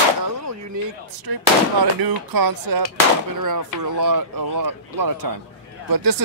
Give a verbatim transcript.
a little unique. Straight play is not a new concept. It's been around for a lot, a lot, a lot of time. But this is